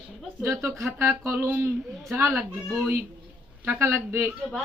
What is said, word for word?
যত খাতা কলম যা লাগবে, বই, টাকা লাগবে